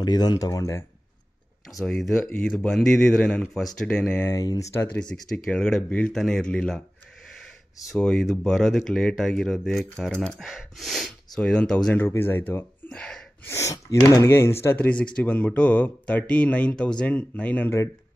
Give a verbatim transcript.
ನೋಡಿ ಇದೊಂದು ತೊಗೊಂಡೆ. ಸೊ ಇದು ಇದು ಬಂದಿದ್ದಿದ್ರೆ ನನಗೆ ಫಸ್ಟ್ ಡೇನೇ ಇನ್ಸ್ಟಾ ತ್ರೀ ಸಿಕ್ಸ್ಟಿ ಕೆಳಗಡೆ ಬೀಳ್ತಾನೆ ಇರಲಿಲ್ಲ. ಸೊ ಇದು ಬರೋದಕ್ಕೆ ಲೇಟ್ ಆಗಿರೋದೇ ಕಾರಣ. ಸೊ ಇದೊಂದು ತೌಸಂಡ್ ರುಪೀಸ್ ಆಯಿತು. ಇದು ನನಗೆ ಇನ್ಸ್ಟಾ ತ್ರೀ ಸಿಕ್ಸ್ಟಿ ಬಂದ್ಬಿಟ್ಟು thirty nine thousand nine hundred